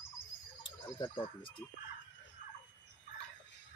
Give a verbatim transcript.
হালকা টক মিষ্টি।